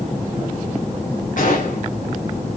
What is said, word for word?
(no speech)